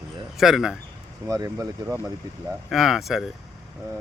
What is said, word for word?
சரிண்ணே. சுமார் எண்பது லட்ச ரூபா மதிப்பீட்டில். ஆ சரி.